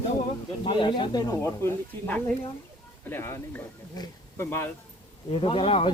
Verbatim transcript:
Nó